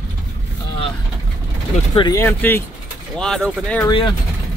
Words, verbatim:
Uh, looks pretty empty, wide open area.